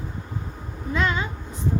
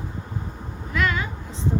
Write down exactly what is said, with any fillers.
না